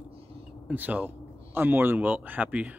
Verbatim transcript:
And so I'm more than well happy